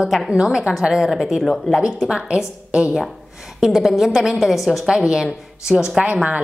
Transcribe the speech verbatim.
No me cansaré de repetirlo, la víctima es ella. Independientemente de si os cae bien, si os cae mal,